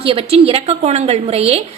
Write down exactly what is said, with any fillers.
ஆகியவற்றின் இறக்க கோணங்கள் முறையே